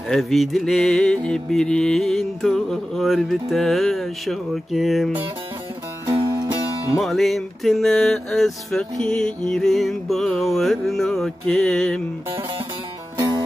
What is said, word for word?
Evî dilê birîn tor bi te şakêm malêm tune ez feqîrên bawer nakêm